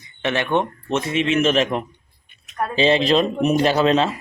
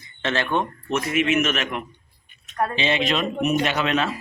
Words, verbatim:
তা দেখো অতিথিবৃন্দ দেখো, এই একজন মুখ দেখাবে না।